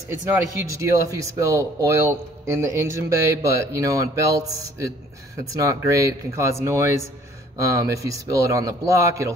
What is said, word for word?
It's not a huge deal if you spill oil in the engine bay, but you know, on belts, it, it's not great. It can cause noise. Um, if you spill it on the block, it'll